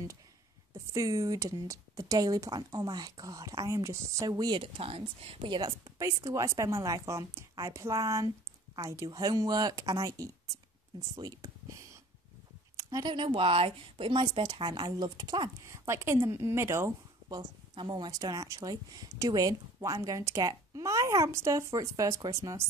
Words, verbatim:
and the food and the daily plan. Oh my god, I am just so weird at times. But yeah, that's basically what I spend my life on. I plan, I do homework, and I eat and sleep. I don't know why, but in my spare time, I love to plan. Like in the middle, well, I'm almost done actually, doing what I'm going to get my hamster for its first Christmas.